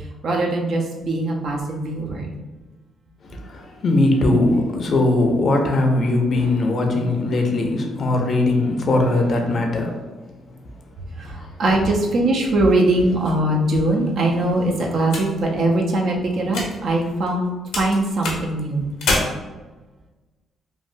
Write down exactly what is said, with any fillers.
rather than just being a passive viewer. Me too. So, what have you been watching lately or reading for uh, that matter? I just finished rereading on Dune. I know it's a classic, but every time I pick it up, I found find something new.